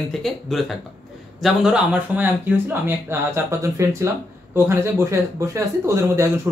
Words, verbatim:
থেকে দূরে থাকবা। যেমন ধরো আমার সময় আমি কি হয়েছিল, আমি চার পাঁচজন ফ্রেন্ড ছিলাম, তো ওখানে যে বসে বসে আছি, তো ওদের মধ্যে একজন